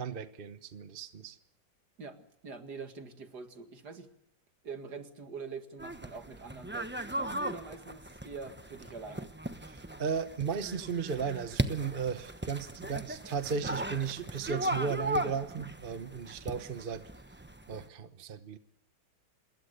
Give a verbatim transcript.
Dann weggehen zumindest. Ja, ja, nee, da stimme ich dir voll zu. Ich weiß nicht, ähm, rennst du oder läufst du manchmal auch mit anderen? Ja, ja, go, go! Oder meistens eher für dich alleine? Äh, meistens für mich alleine. Also ich bin äh, ganz, ganz tatsächlich bin ich bis jetzt nur alleine gelaufen ähm, und ich laufe schon seit, äh, seit wie